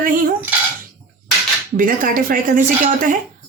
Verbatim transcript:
रही हूँ। बिना काटे फ्राई करने से क्या होता है,